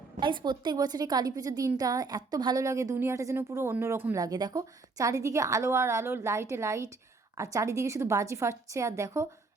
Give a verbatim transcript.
Guys প্রত্যেক বছরই কালী পুজোর দিনটা এত ভালো লাগে, দুনিয়াটা যেন পুরো অন্যরকম লাগে। দেখো চারিদিকে আলো আর আলো, লাইটে লাইট, আর চারিদিকে শুধু বাজি ফাটছে। আর দেখো